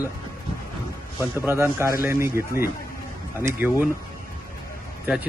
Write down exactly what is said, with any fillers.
पंतप्रधान कार्यालयाने घेतली आणि घेऊन त्याची